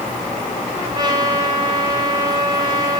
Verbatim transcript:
(no speech)